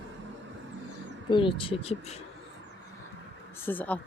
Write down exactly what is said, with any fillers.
Böyle çekip size